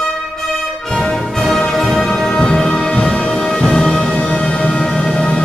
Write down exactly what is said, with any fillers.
(no speech)